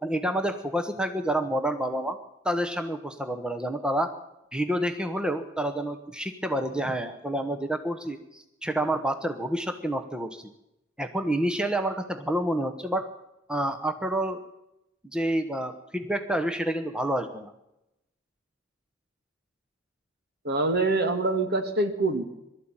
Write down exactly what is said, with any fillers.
মানে এটা আমাদের ফোকাসই থাকবে যারা মডার্ন বাবা মা তাদের সামনে উপস্থাপন করা, যেন তারা ভিডিও দেখে হলেও তারা যেন একটু শিখতে পারে যে হ্যাঁ আসলে আমরা যেটা করছি সেটা আমার বাচ্চার ভবিষ্যৎকে নষ্ট করছি। এখন ইনিশিয়ালি আমার কাছে ভালো মনে হচ্ছে, বাট আফটার অল যে ফিডব্যাকটা আসবে সেটা কিন্তু ভালো আসবে না। তাহলে আমরা ওই কাজটাই করি।